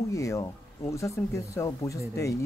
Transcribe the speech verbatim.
이에요. 의사 선생님께서 네. 보셨을 네네. 때